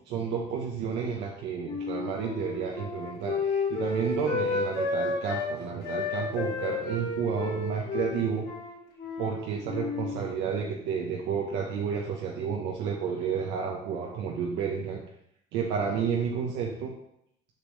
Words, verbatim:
Son dos posiciones en las que el Real Madrid debería implementar. Y también donde en la mitad del campo, en la mitad del campo buscar un jugador más creativo, porque esa responsabilidad de, de, de juego creativo y asociativo no se le podría dejar a un jugador como Jude Bellingham, que para mí, en mi concepto,